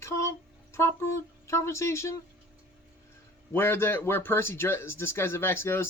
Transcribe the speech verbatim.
calm, proper conversation. Where the where Percy, disguised as Vax, goes,